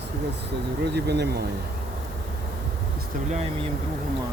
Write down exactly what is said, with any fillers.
Вроді би немає. Вставляємо їм другу масу.